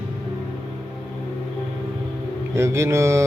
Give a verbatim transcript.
여기는